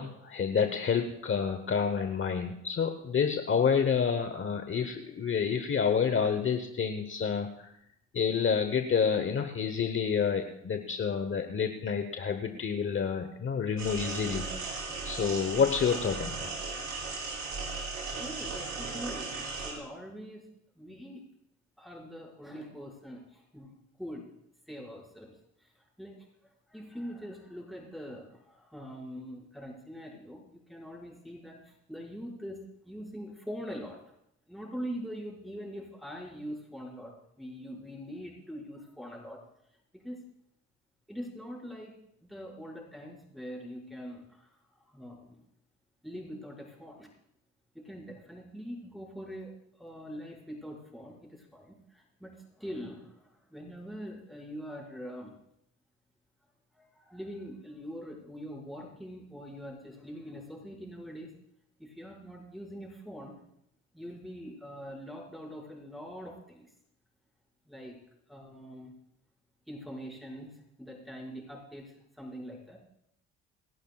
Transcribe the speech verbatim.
that help uh, calm and mind. So this avoid uh, uh, if we, if we avoid all these things, uh, you'll uh, get uh, you know easily uh, that uh, the late night habit you will uh, you know remove easily. So what's your thought on that? So always we are the only person who could save ourselves. Like if you just look at the um, current scenario, you can always see that the youth is using phone a lot. Not only the youth, even if I use phone a lot, we u- we need to use phone a lot because it is not like the older times where you can um, live without a phone. You can definitely go for a uh, life without phone, it is fine, but still whenever uh, you are um, living, you're you're working or you are just living in a society nowadays, if you are not using a phone, you will be uh, locked out of a lot of things like um, informations, the timely updates, something like that.